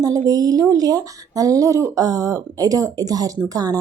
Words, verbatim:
നല്ല വെയിലും ഇല്ല, നല്ലൊരു ഇത് ഇതായിരുന്നു കാണാൻ.